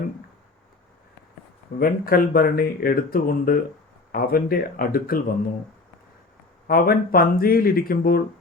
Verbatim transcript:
വെൺകൽഭരണി എടുത്തുകൊണ്ട് അവൻ്റെ അടുക്കൽ വന്നു. അവൻ പന്തിയിലിരിക്കുമ്പോൾ